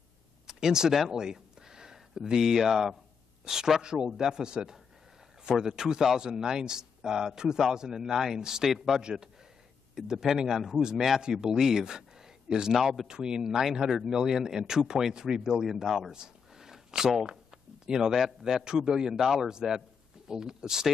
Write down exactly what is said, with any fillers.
Incidentally, the uh, structural deficit for the two thousand nine, uh, two thousand nine state budget, depending on whose math you believe, is now between nine hundred million dollars and two point three billion dollars. So, you know, that, that two billion dollars that state